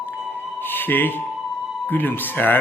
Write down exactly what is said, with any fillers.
Şey gülümser.